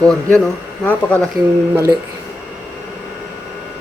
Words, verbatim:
Yan o, napakalaking mali.